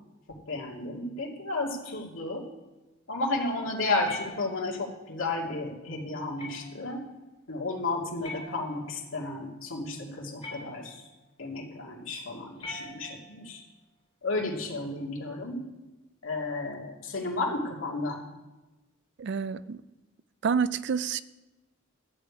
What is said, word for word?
Çok beğendim. Biraz tuzlu ama, hani, ona değer çünkü o bana çok güzel bir hediye almıştı. Hani, onun altında da kalmak istemem. Sonuçta kız o kadar emek vermiş falan, düşünmüş etmiş. Öyle bir şey alayım diyorum. Eee, senin var mı kafanda? Eee, ben açıkçası